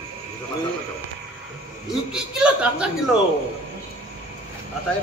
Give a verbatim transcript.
Iki iki lho, cacak iki lho.